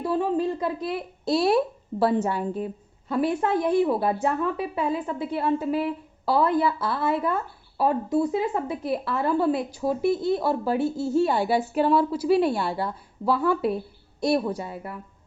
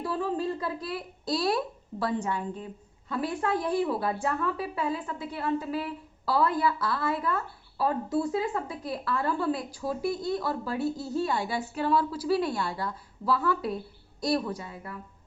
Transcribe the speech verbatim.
दोनों मिल करके ए बन जाएंगे। हमेशा यही होगा, जहाँ पे पहले शब्द के अंत में अ या आ आएगा और दूसरे शब्द के आरंभ में छोटी ई और बड़ी ई ही आएगा, इसके अलावा और कुछ भी नहीं आएगा, वहाँ पे ए हो जाएगा।